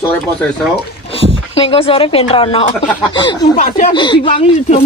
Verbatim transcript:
Sore poseso. Ning kok sore ben rono. Numpak dhek diwangi